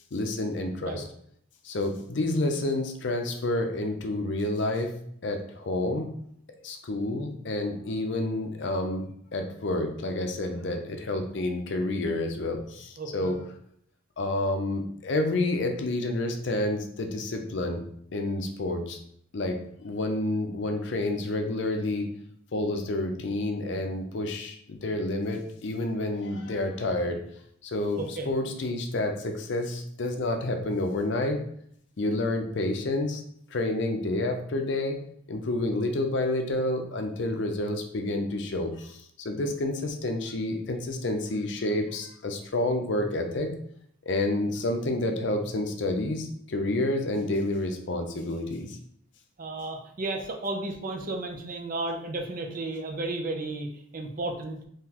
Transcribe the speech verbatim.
listen, and trust. So these lessons transfer into real life at home, at school, and even um, at work. Like I said, that it helped me in career as well. Okay. So um, every athlete understands the discipline in sports. Like one one trains regularly, follows the routine, and push their limit even when they are tired. So Okay. sports teach that success does not happen overnight. You learn patience, training day after day, improving little by little until results begin to show. So this consistency consistency shapes a strong work ethic and something that helps in studies, careers, and daily responsibilities. Uh, yes, all these points you're mentioning are definitely uh, very, very important.